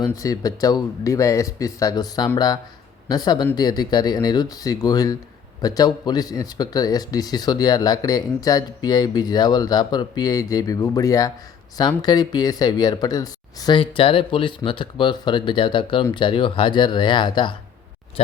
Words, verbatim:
વંશી Bhachau, DYSP સાગર સામડા, નશાબંધી અધિકારી Aniruddhsinh Gohil, Bhachau police inspector SD Sisodia, Lakadiya in charge PI બીજ Raval, Rapar PI JP Bubadiya, સામખેડી PSI VR Patel સહિત ચારે પોલીસ મથક પર ફરજ બજાવતા કર્મચારીઓ હાજર રહ્યા હતા।